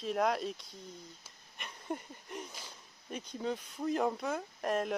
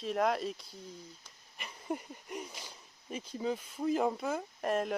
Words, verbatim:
qui est là et qui et qui me fouille un peu. Elle